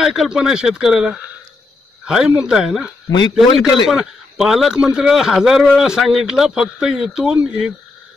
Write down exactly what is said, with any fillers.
काय कल्पना आहे शेतकऱ्याला, हाही मुद्दा आहे ना. मग कोण कल्पना, पालकमंत्र्याला हजार वेळा सांगितलं फक्त इथून